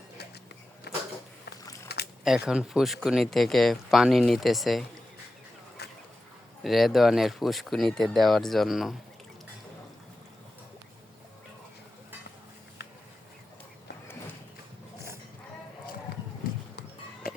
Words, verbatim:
এখন পুষ্কুনি থেকে পানি নিতেছে রেদওয়ানের পুষ্কুনিতে দেওয়ার জন্য।